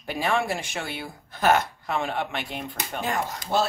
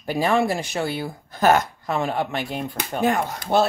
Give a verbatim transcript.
But now I'm going to show you ha, how I'm going to up my game for film. Now, while